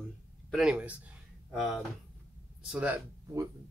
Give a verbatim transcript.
But anyways, um, so that w